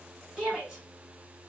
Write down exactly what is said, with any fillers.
Damn it!